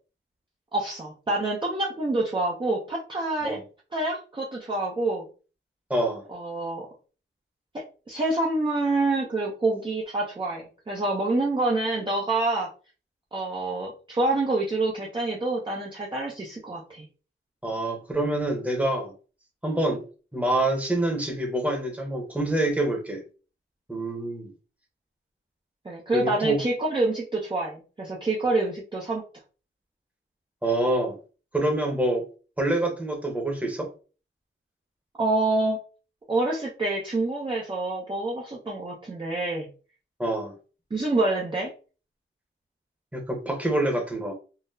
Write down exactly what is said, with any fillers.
없어. 나는 똠양꿍도 좋아하고 파타이 어, 파타야 그것도 좋아하고 어, 어 해 해산물 그리고 고기 다 좋아해. 그래서 먹는 거는 너가 어 좋아하는 거 위주로 결정해도 나는 잘 따를 수 있을 것 같아. 아, 그러면은 내가 한번 맛있는 집이 뭐가 있는지 한번 검색해 볼게. 음, 그래. 그리고 여기 나는 또, 길거리 음식도 좋아해. 그래서 길거리 음식도 사 먹자. 아, 그러면 뭐 벌레 같은 것도 먹을 수 있어? 어 어렸을 때 중국에서 먹어봤었던 것 같은데 아, 무슨 벌레인데? 약간 바퀴벌레 같은 거.